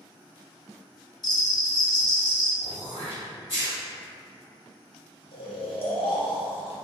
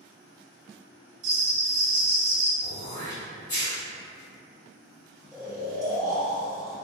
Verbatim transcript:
(no speech)